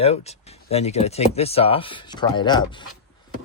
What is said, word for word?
out. Then you're gonna take this off, pry it up.